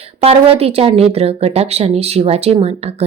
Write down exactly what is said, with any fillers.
पार्वतीच्या नेत्र कटाक्षाने शिवाचे मन आकर्षित